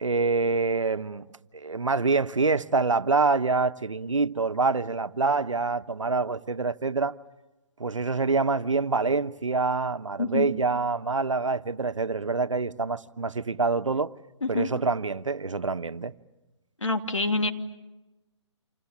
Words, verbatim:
eh, más bien fiesta en la playa, chiringuitos, bares en la playa, tomar algo, etcétera, etcétera, pues eso sería más bien Valencia, Marbella, uh-huh. Málaga, etcétera, etcétera. Es verdad que ahí está más masificado todo, pero uh-huh. es otro ambiente, es otro ambiente. Ok, genial.